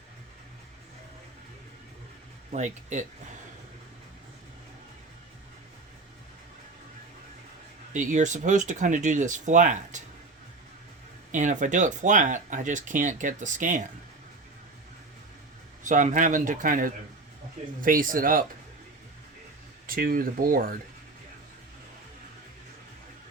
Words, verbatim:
Like, it... it you're supposed to kind of do this flat. And if I do it flat, I just can't get the scan. So I'm having to kind of face it up to the board.